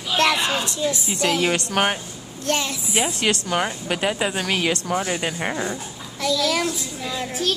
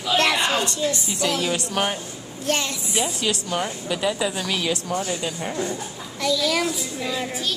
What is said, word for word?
That's what you're saying. You say you're smart? Yes. Yes, you're smart, but that doesn't mean you're smarter than her. I am smarter.